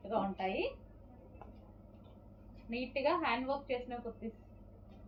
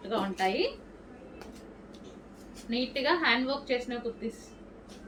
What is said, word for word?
గా ఉంటాయి. నీట్గా హ్యాండ్ వర్క్ చేసిన కుర్తీస్.